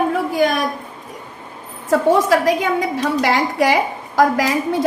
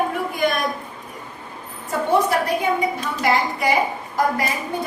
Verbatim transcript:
हम लोग सपोज करते हैं कि हमने हम बैंक गए और बैंक में